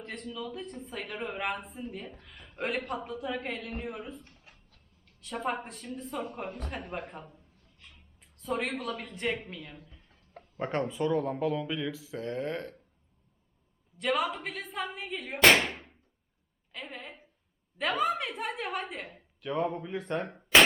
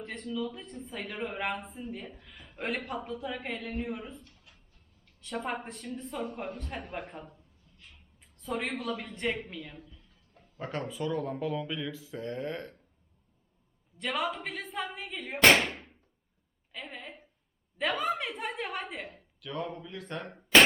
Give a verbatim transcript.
dört yaşında olduğu için sayıları öğrensin diye öyle patlatarak eğleniyoruz. Şafak da şimdi soru koymuş. Hadi bakalım. Soruyu bulabilecek miyim? Bakalım soru olan balon bilirse... Cevabı bilirsem ne geliyor? Evet. Devam et hadi hadi. Cevabı bilirsen